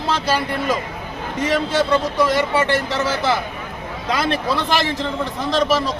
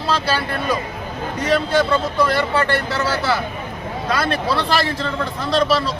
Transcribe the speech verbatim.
అమ్మా క్యాంటీన్లో డిఎంకే ప్రభుత్వం ఏర్పాటైన తర్వాత దాన్ని కొనసాగించినటువంటి సందర్భాన్ని